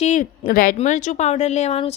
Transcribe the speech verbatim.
Red મરચું powder લેવાનું છે.